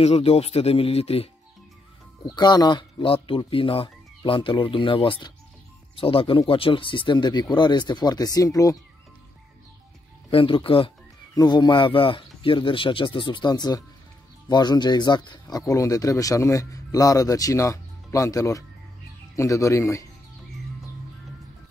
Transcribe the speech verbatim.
în jur de opt sute de mililitri cu cana la tulpina plantelor dumneavoastră. Sau dacă nu, cu acel sistem de picurare. Este foarte simplu, pentru că nu vom mai avea pierderi și această substanță va ajunge exact acolo unde trebuie, și anume la rădăcina plantelor unde dorim noi.